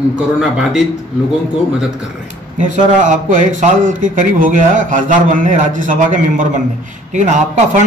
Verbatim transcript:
Corona बाधित लोगों को मदद कर रहे हैं। नहीं सर, आपको एक साल के करीब हो गया खासदार बनने, राज्यसभा के मेंबर बनने, लेकिन आपका फंड